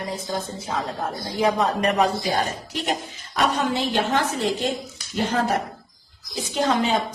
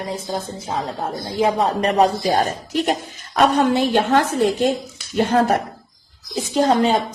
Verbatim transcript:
इस तरह से निशान लगा लेना। यह मेरा बाजू तैयार है, ठीक है। अब हमने यहां से लेके यहां तक इसके हमने अब